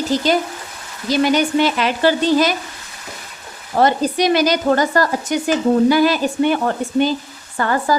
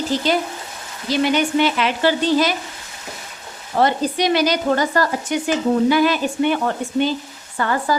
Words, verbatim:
ठीक है, ये मैंने इसमें ऐड कर दी हैं और इसे मैंने थोड़ा सा अच्छे से भूनना है इसमें, और इसमें साथ साथ